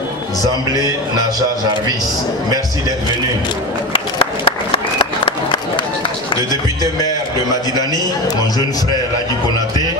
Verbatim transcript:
Zamblé Naja Jarvis, merci d'être venu. Le député maire de Madinani, mon jeune frère Ladi Konaté,